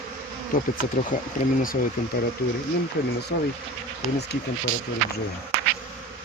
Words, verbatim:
Топиться трохи при мінусовій температурі. Ну, при мінусовій, при низькій температурі бджоли.